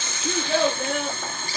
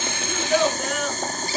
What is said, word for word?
You go, girl.